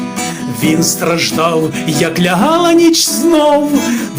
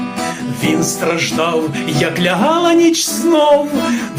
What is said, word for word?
Він страждав, як лягала ніч знов,